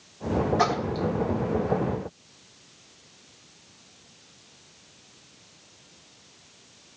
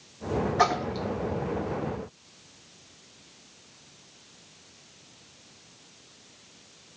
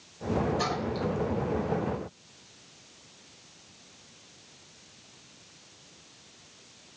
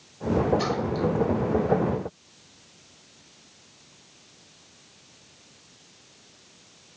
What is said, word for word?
(no speech)